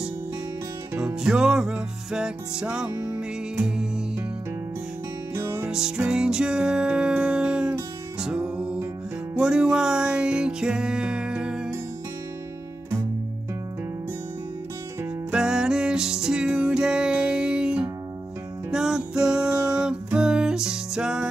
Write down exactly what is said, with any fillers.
of your effect on me. You're a stranger, so what do I care? Banished today, not the first time.